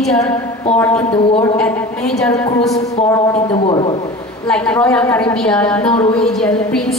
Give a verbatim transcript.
major port in the world and major cruise port in the world, like Royal Caribbean, Norwegian, Prince